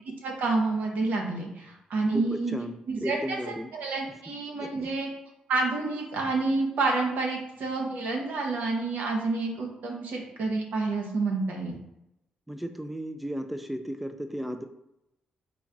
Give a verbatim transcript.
तिच्या कामामध्ये लागले खूपच आणि छान. एकदम रिझल्ट भारी. असं झाला, की म्हणजे आधुनिक आणि पारंपरिकचं मिलन झालं आणि आज मी एक उत्तम शेतकरी आहे असं म्हणता येईल. म्हणजे तुम्ही जी आता शेती करता ती